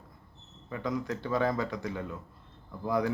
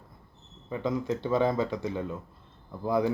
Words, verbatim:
പെട്ടെന്ന് തെറ്റ് പറയാൻ പറ്റത്തില്ലല്ലോ. അപ്പോൾ അതിന്